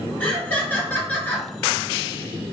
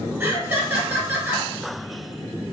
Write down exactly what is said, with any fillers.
(no speech)